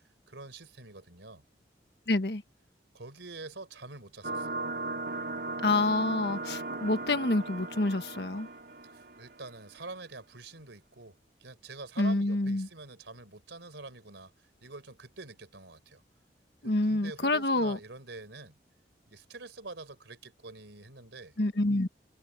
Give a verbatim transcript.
그런 시스템이거든요. 네네. 거기에서 잠을 못 잤었어요. 아. 뭐 때문에 그렇게 못 주무셨어요? 일단은 사람에 대한 불신도 있고 그냥 제가 '사람이 옆에 음. 있으면은 잠을 못 자는 사람이구나.' 이걸 좀 그때 느꼈던 것 같아요. 그 음. 군대 그래도 훈련소나 이런 데에는 이게 '스트레스 받아서 그랬겠거니.' 했는데 음음.